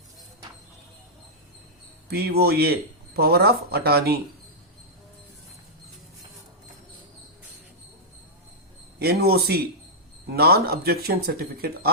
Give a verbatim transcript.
P O A power of attorney. N O C non objection certificate